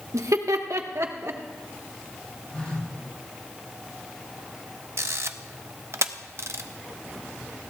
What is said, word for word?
(no speech)